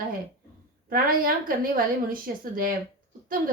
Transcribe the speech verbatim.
है। प्राणायाम करने वाले मनुष्य सदैव उत्तम